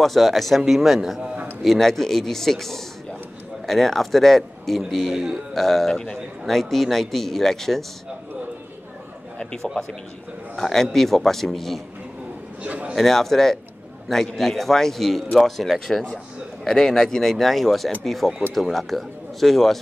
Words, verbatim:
was an assemblyman uh, in nineteen eighty-six, and then after that in the uh, nineteen ninety elections, M P for Pasir Miji. Uh, M P for Pasir Miji, and then after that, ninety-five he lost elections, and then in nineteen ninety-nine he was M P for Kota Melaka. So he was